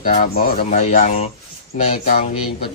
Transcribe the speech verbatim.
กาโมรมยังเมกังวิงป